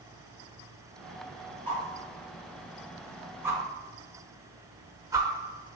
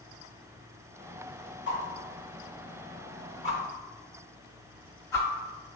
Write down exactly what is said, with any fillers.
(no speech)